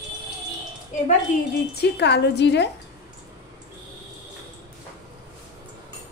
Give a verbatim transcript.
এবার দিয়ে দিচ্ছি কালো জিরে,